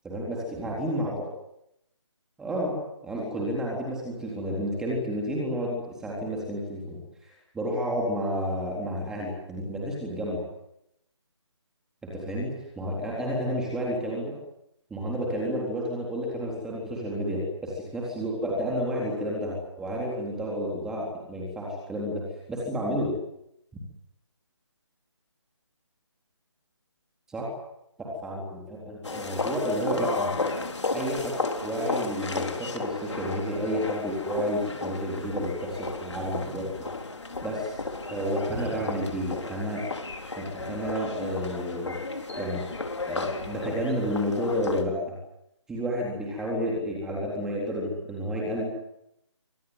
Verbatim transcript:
تمام، ماسكين قاعدين مع بعض. اه عم- كلنا قاعدين ماسكين التليفونات، بنتكلم كلمتين ونقعد ساعتين ماسكين التليفون. بروح اقعد مع مع اهلي، ما نتمناش نتجمع. انت فاهمني؟ ما هو انا انا مش واعي للكلام ده. ما هو انا بكلمك دلوقتي وانا بقول لك انا بستخدم السوشيال ميديا، بس في نفس الوقت انا واعي للكلام ده وعارف ان ده غلط وده ما ينفعش الكلام ده، بس بعمله. صح؟ ف- فالموضوع ان هو لا، اي حد واعي بيستخدم السوشيال ميديا، اي حد واعي بالحاجات الجديده اللي بتحصل في العالم دلوقتي. بس هو انا بعمل ايه؟ انا انا آه يعني آه بتجنب الموضوع ده ولا لا؟ في واحد بيحاول ي- على قد ما يقدر ان هو يقلل